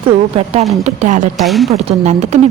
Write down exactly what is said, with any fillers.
పెట్టాలంటే చాలా టైం పడుతుంది. అందుకని